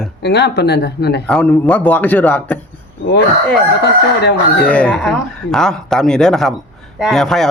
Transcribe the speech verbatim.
งามปานนั้นจ้ะนั่นแหละเอาว่าบอกก็ชื่อดอกโอ้ยบ่ต้องโชว์เดียวหันเอาเอาตามนี้เด้อนะครับเนี่ยไผ